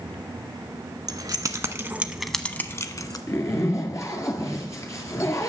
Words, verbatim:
(no speech)